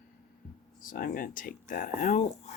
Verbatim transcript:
So I'm going to take that out.